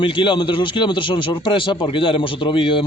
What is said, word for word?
Mil kilómetros, los kilómetros son sorpresa porque ya haremos otro vídeo de